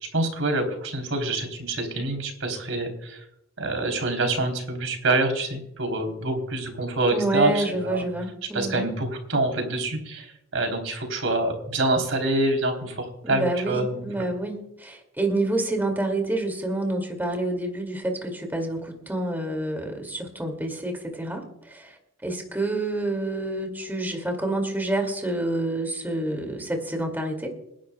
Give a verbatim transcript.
Je pense que, ouais, la prochaine fois que j'achète une chaise gaming, je passerai, heu, sur une version un petit peu plus supérieure, tu sais? Pour, heu, beaucoup plus de confort et cetera, Ouais, parce que, je vois, je ben, vois. je passe quand même beaucoup de temps, en fait, dessus, heu, donc il faut que je sois bien installé, bien confortable, Bah tu vois? oui, Donc heu bah oui. Et niveau sédentarité, justement, dont tu parlais au début, du fait que tu passes beaucoup de temps, heu, sur ton P C et cetera. Est-ce que tu g enfin, comment tu gères ce ce cette sédentarité?